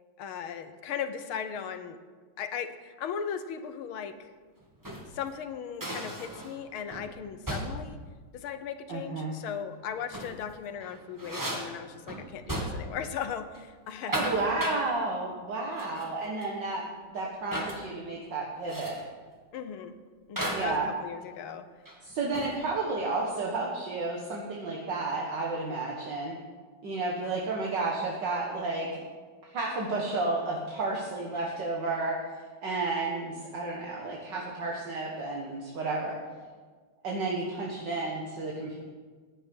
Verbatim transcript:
uh, kind of decided on, I, I, I'm one of those people who like, something kind of hits me and I can suddenly decide to make a change. Uh-huh. So I watched a documentary on food waste and I was just like, I can't do this anymore. So I had to. Wow, wow. And then that, that prompted you to make that pivot. Mm-hmm. mm-hmm. Yeah. A couple years ago. So then it probably also helps you, something like that, I would imagine, you know, be like, oh my gosh, I've got like half a bushel of parsley left over and I don't know, like half a parsnip and whatever. And then you punch it into the computer